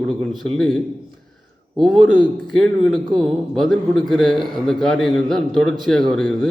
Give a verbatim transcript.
கொடுக்கணும்னு சொல்லி ஒவ்வொரு கேள்விகளுக்கும் பதில் கொடுக்கிற அந்த காரியங்கள் தான் தொடர்ச்சியாக வருகிறது.